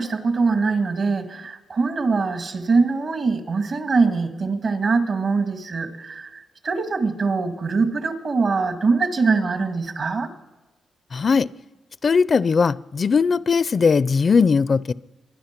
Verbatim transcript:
したことがないので、今度は自然の多い温泉街に行ってみたいなと思うんです。一人旅とグループ旅行はどんな違いがあるんですか？はい。一人旅は自分のペースで自由に動け